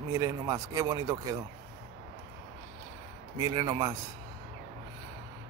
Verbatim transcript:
Miren nomás, qué bonito quedó. Miren nomás.